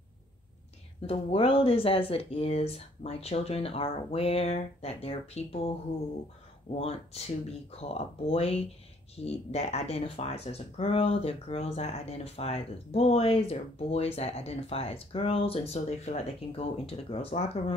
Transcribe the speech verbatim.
The world is as it is. My children are aware that there are people who want to be called a boy he that identifies as a girl. There are girls that identify as boys. There are boys that identify as girls. And so they feel like they can go into the girls' locker room